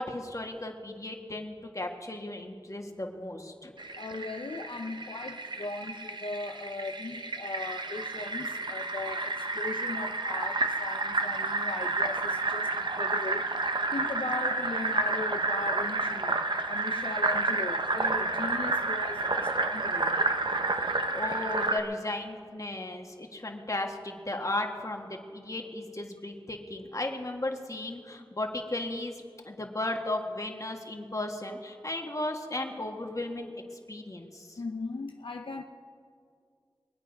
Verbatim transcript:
What historical period tend to capture your interest the most? Uh, well, I'm quite drawn to the uh, Renaissance. Uh, the explosion of art, science, and new ideas is just incredible. Think about Leonardo da Vinci and Michelangelo. Their genius was astounding. Oh, the Renaissance. It's fantastic. The art from that period is just breathtaking. I remember seeing Botticelli's The Birth of Venus in person, and it was an overwhelming experience. Mm-hmm. I can